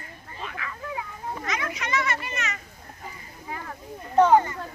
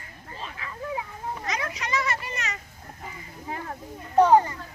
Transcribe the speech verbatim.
আরো খেলা হবে না? হ্যাঁ হবে।